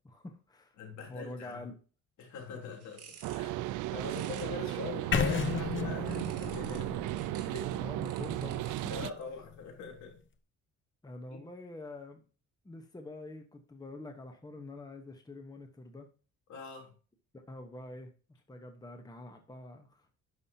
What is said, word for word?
انا الموضوع اتبهدلت يا عم. جعان. طب ده ما جاتش قوي. لا طبعا. انا والله آه، لسه بقى ايه كنت بقول لك على حوار ان انا عايز اشتري مونيتور ده. اه. ده بقى ايه محتاج ابدا ارجع العب بقى